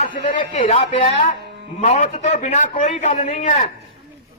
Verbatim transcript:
ਫੈਸਲੇ ਨੇ ਘੇਰਾ ਪਿਆ। ਮੌਤ ਤੋਂ ਬਿਨਾ ਕੋਈ ਗੱਲ ਨਹੀਂ ਹੈ।